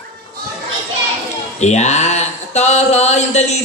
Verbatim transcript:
Yan. Tara, yung dali